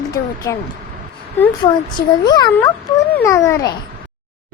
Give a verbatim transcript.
ଦଉଛନ୍ତି। ମୁଁ ପହଞ୍ଚିଗଲି ଆମ ପୁରୀ ନଗରରେ।